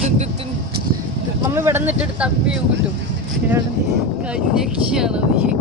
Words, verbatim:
Mummy ഇവിടെ നിന്നിട്ട് തപ്പിയും കിട്ടും. കന്യക്ഷയാണ്.